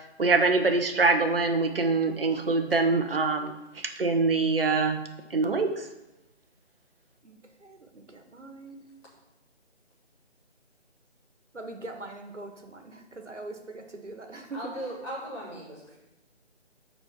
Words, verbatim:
we have anybody straggle in, we can include them um, in the uh, in the links. Okay, let me get mine. Let me get mine and go to mine because I always forget to do that. I'll do I'll do Amigos.